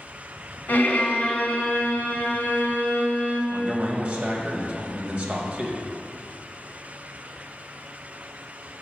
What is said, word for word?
Montgomery will stagger and then stop two.